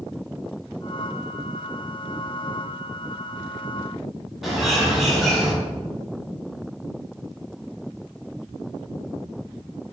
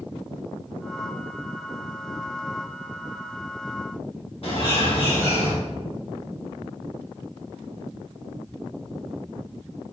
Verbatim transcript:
(no speech)